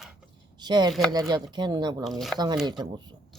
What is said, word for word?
Şehirdeler yazık kendine bulamıyor. Sana nerede bulsun?